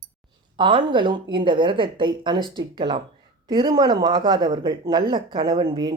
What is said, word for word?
ஆண்களும் இந்த விரதத்தை அனுஷ்டிக்கலாம். திருமணமாகாதவர்கள் நல்ல கணவன் வேண்டி